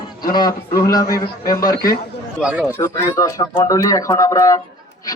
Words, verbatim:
জনাব রুহুল আমিন মেম্বারকে। সুপ্রিয় দর্শক মন্ডলী, এখন আমরা